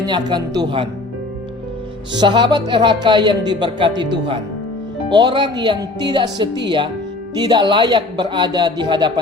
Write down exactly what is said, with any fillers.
Tanyakan Tuhan. Sahabat R H K yang diberkati Tuhan, orang yang tidak setia tidak layak berada di hadapan